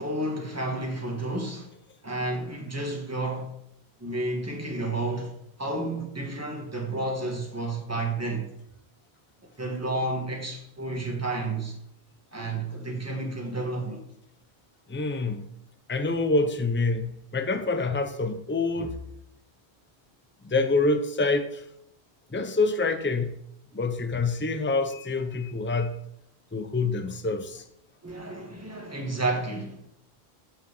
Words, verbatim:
old family photos, and it just got me thinking about how different the process was back then. The long exposure times and the chemical development. Mm, I know what you mean. My grandfather had some old daguerreotype. They're so striking, but you can see how still people had to hold themselves. Exactly.